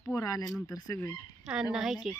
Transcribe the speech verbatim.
पोरं आल्यानंतर सगळे अण्णा आहे की